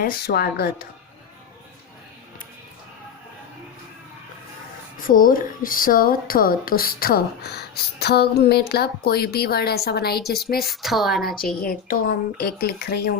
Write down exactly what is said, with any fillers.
स्वागत। फोर स थ तो स्थ स्थ मतलब कोई भी वर्ड ऐसा बनाइए जिसमें स्थ आना चाहिए, तो हम एक लिख रही हूँ